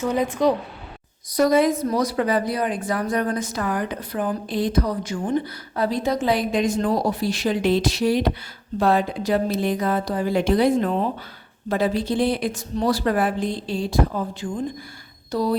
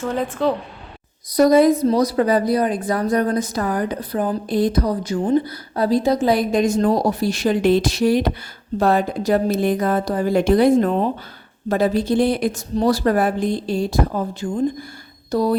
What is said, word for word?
So let's go. So guys, most probably our exams are gonna start from eighth of June. अभी तक like there is no official date sheet, but जब मिलेगा तो I will let you guys know. But अभी के लिए it's most probably eighth of June. तो